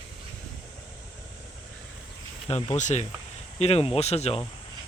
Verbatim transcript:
한번 보세요. 이런 거 못 쓰죠.